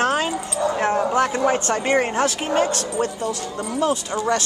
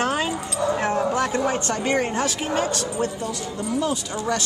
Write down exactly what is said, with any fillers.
Uh, black and white Siberian Husky mix with those the most arresting